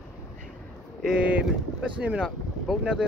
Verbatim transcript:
Um, what's the name of that building there?